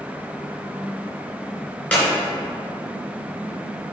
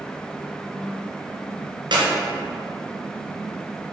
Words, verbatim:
(no speech)